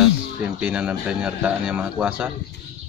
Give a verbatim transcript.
pimpinan dan penyertaan Yang Maha Kuasa.